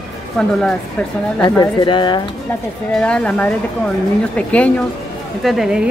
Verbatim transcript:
Cuando las personas, las la, madres, tercera edad. la tercera edad, las madres de, con niños pequeños, entonces debería